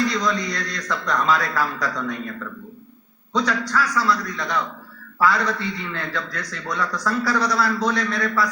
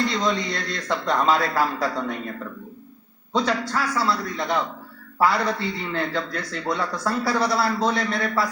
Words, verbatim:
बोलिए ये सब हमारे काम का तो नहीं है प्रभु, कुछ अच्छा सामग्री लगाओ। पार्वती जी ने जब जैसे बोला तो शंकर भगवान बोले मेरे पास